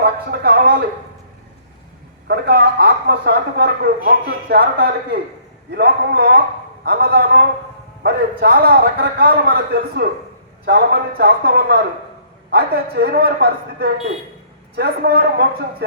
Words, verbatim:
రక్షణ కావాలి కనుక ఆత్మశాంతి కొరకు మోక్షం చేరటానికి ఈ లోకంలో అన్నదానం మరి చాలా రకరకాలు మనకు తెలుసు, చాలా మంది చేస్తూ ఉన్నారు. అయితే చేయని వారి పరిస్థితి ఏంటి? చేసిన వారు మోక్షం